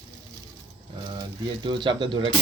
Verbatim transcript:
দিয়ে একটু চাপটা ধরে রাখি।